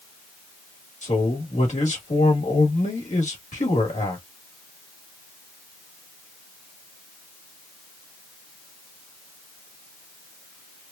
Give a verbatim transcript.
So what is form only is pure act.